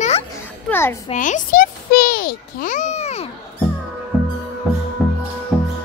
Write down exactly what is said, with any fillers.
But friends, ये fake है।